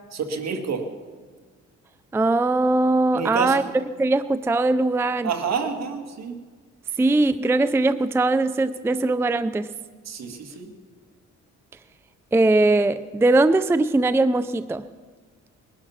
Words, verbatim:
Xochimilco. Oh, ¿Ubicas? ay, creo que se había escuchado del lugar. Ajá, ajá, sí. Sí, creo que se había escuchado de ese, de ese lugar antes. Sí, sí, sí. Eh, ¿de dónde es originario el mojito?